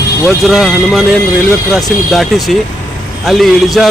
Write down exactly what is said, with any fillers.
ವಜ್ರ ಹನುಮಾನೇನ್ railway crossing ದಾಟಿಸಿ ಅಲ್ಲಿ ಇಳಿಜಾರು